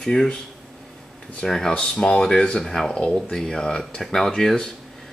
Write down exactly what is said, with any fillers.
fuse, considering how small it is and how old the uh, technology is.